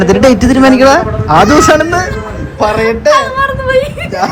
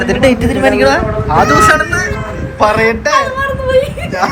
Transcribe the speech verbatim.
അതിന്റെ ഡേറ്റ് തീരുമാനിക്കണ ആ ദിവസമാണെന്ന് പറയട്ടെ.